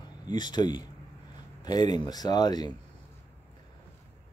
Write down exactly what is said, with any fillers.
used to petting, massaging.